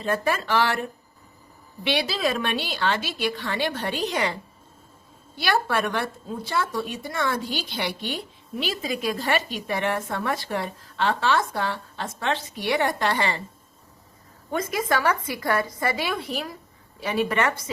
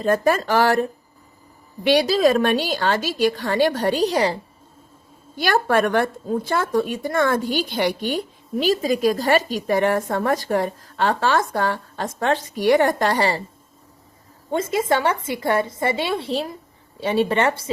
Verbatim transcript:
रतन और वेदवर्मणि आदि के खाने भरी है। यह पर्वत ऊंचा तो इतना अधिक है कि मित्र के घर की तरह समझकर आकाश का स्पर्श किए रहता है। उसके समस्त शिखर सदैव हिम यानी बर्फ से